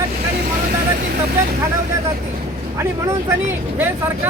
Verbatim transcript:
त्या ठिकाणी मनोदादाची तब्येत खालावल्या जाते आणि म्हणून त्यांनी हे सरकार